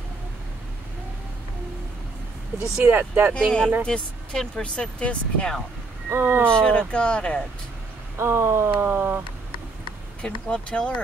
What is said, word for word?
Did you see that, that hey, thing on there? This ten percent discount. Oh. We should have got it. Oh. Can, well, tell her